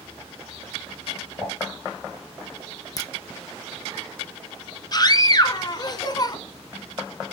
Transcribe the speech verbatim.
(no speech)